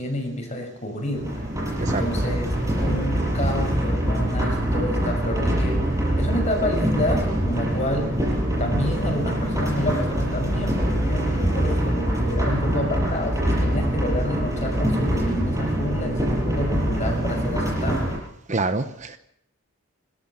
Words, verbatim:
y empieza a descubrir. Entonces, cambio, hormonas, toda esta flor de piel. Es una etapa linda, la cual también algunas personas no la pasan tan bien, están un poco apartados, tienes que lograr de luchar con sus límites, esa es un punto popular para hacer aceptar. Claro.